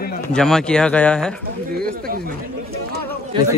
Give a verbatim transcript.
जमा किया गया है।